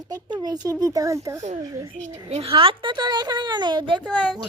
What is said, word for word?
একটু বেশি দিতে হতো। হাতটা তো এখানে কেন দেখতে পাচ্ছি।